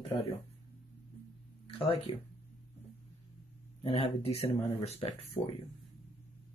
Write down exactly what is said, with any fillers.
contrario. I like you. And I have a decent amount of respect for you.